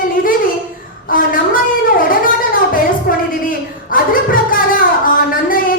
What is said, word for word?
ಇದೀವಿ, ನಮ್ಮ ಏನು ಒಡನಾಟ ನಾವು ಬೆಳೆಸ್ಕೊಂಡಿದೀವಿ, ಅದ್ರ ಪ್ರಕಾರ ನನ್ನ